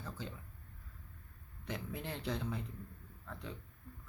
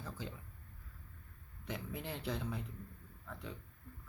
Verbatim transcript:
นะครับขยับแต่ไม่แน่ใจทำไมถึงอาจจะ